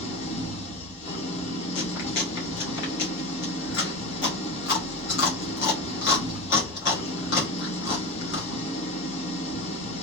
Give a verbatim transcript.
(no speech)